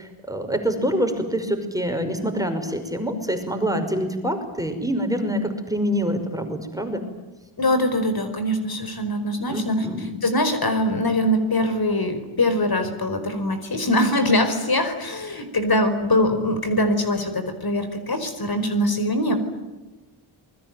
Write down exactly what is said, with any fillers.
Это здорово, что ты все-таки, несмотря на все эти эмоции, смогла отделить факты и, наверное, как-то применила это в работе, правда? Да, да, да, да, да, конечно, совершенно однозначно. Мгм. Ты знаешь, наверное, первый, первый раз было травматично для всех, когда был, м, когда началась вот эта проверка качества. Раньше у нас ее не было.